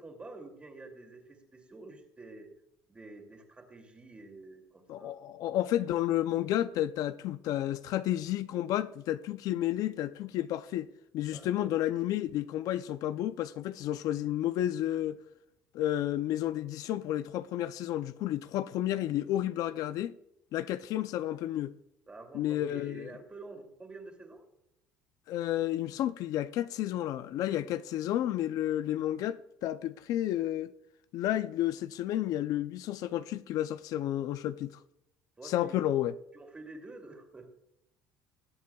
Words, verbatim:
combat ou bien il y a des effets spéciaux, juste des, des, des stratégies euh, comme ça? En, en fait, dans le manga, t'as, t'as tout. T'as stratégie, combat, t'as tout qui est mêlé, t'as tout qui est parfait. Mais justement, dans l'animé, les combats, ils sont pas beaux parce qu'en fait, ils ont choisi une mauvaise euh, euh, maison d'édition pour les trois premières saisons. Du coup, les trois premières, il est horrible à regarder. La quatrième, ça va un peu mieux. Ça avance, Mais il est euh, un peu long. Combien de saisons? euh, il me semble qu'il y a quatre saisons là. Là, il y a quatre saisons, mais le- les mangas, t'as à peu près. euh, là, il- cette semaine, il y a le huit cent cinquante-huit qui va sortir en, en chapitre. Toi, C'est un peu tu, long, ouais. tu en fais les deux?